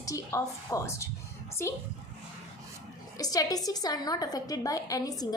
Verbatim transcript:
of cost. See, statistics are not affected by any single